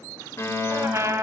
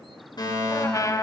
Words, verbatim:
(no speech)